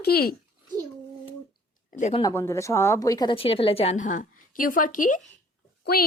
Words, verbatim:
কি দেখুন না বন্ধুরা, সব বই খাতা ছিঁড়ে ফেলেছে আনহা। কিউ ফর কি?